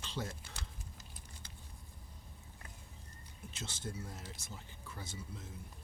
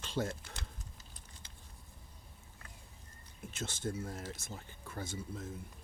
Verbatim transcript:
clip just in there, it's like a crescent moon.